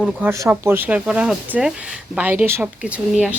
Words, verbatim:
ঘর সব পরিষ্কার করা হচ্ছে, বাইরে সব কিছু নিয়ে আস